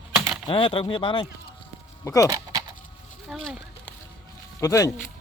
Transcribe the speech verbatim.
à, trồng miệng bán này bữa cơ có thế